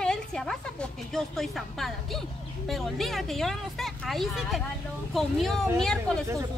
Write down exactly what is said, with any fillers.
él se abaza porque yo estoy zampada aquí. Pero el día que yo en usted, ahí sí que comió miércoles con sus